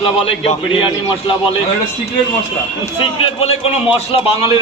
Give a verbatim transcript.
মশলা বলে, কেউ বিরিয়ানি মশলা বলে, সিক্রেট মশলা। সিক্রেট বলে কোনো মশলা বাঙালির